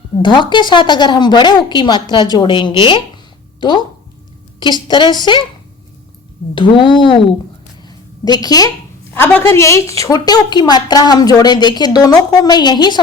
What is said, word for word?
ध के साथ अगर हम बड़े ऊ की मात्रा जोड़ेंगे तो किस तरह से, धू। देखिए अब अगर यही छोटे ऊ की मात्रा हम जोड़ें, देखिए दोनों को मैं यही